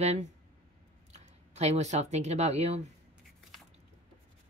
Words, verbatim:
Playing with self, thinking about you.